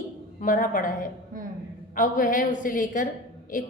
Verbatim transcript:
मरा पड़ा है। अब वह उसे लेकर एक